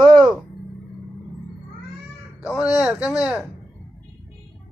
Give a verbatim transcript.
Oh, come on here, come here.